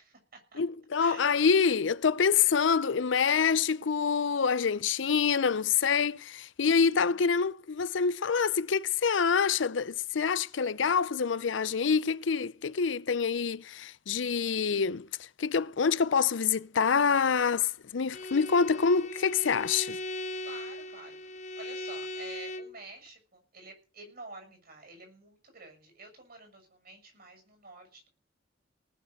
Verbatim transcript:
Então, aí eu tô pensando em México, Argentina, não sei. E aí tava querendo que você me falasse, o que que você acha? da- Você acha que é legal fazer uma viagem aí? O que que, que que tem aí de, que que eu- onde que eu posso visitar? Me, me conta como, o que que você acha? Claro, claro. Olha só, é, o México, ele é enorme, tá? Ele é muito grande. Eu tô morando atualmente mais no norte